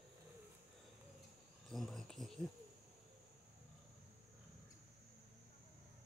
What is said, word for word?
Tem um branquinho aqui.